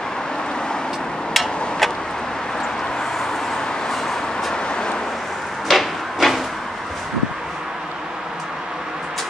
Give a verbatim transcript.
(no speech)